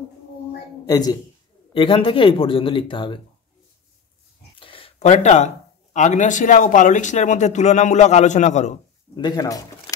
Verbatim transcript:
এই যে এখান থেকে এই পর্যন্ত লিখতে হবে। পরেরটা, আগ্নেয় শিলা ও পাললিক শিলার মধ্যে তুলনামূলক আলোচনা করো। দেখে নাও।